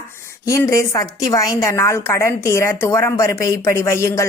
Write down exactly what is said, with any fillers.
இன்று சக்தி வாய்ந்த நாள். கடன் தீர துவரம் பருப்பை இப்படி வையுங்கள்.